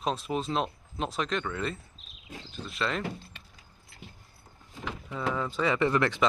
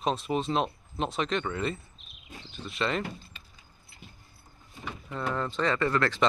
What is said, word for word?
Constable's not not so good really, which is a shame. Um, so yeah, a bit of a mixed bag.